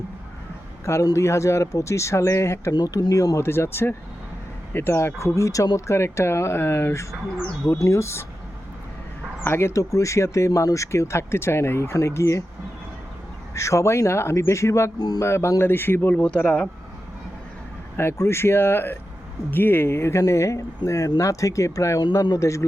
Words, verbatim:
কারণ দুই হাজার পঁচিশ সালে একটা নতুন নিয়ম হতে যাচ্ছে। এটা খুবই চমৎকার একটা গুড নিউজ। আগে তো ক্রোয়েশিয়াতে মানুষ কেউ থাকতে চায় না, এখানে গিয়ে সবাই না, আমি বেশিরভাগ বাংলাদেশি বলবো, তারা ক্রোয়েশিয়া গিয়ে এখানে না থেকে প্রায় অন্যান্য দেশগুলো